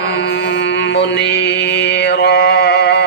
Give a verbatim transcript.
منيرا.